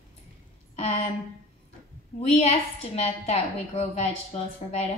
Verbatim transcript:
Um, we estimate that we grow vegetables for about